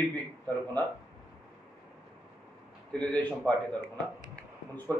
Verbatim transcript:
TDP తరఫున Telugu Desam party తరఫున municipal